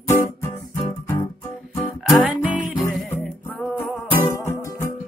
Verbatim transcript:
I needed more.